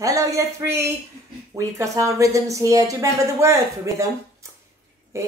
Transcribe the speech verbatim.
Hello, year three. We've got our rhythms here. Do you remember the word for rhythm?